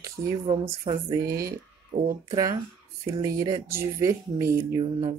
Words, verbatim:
Aqui, vamos fazer outra fileira de vermelho.